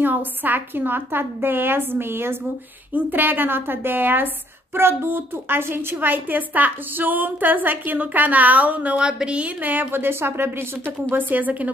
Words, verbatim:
Ó, o saque nota dez mesmo, entrega nota dez, produto a gente vai testar juntas aqui no canal, não abri, né, vou deixar para abrir junto com vocês aqui no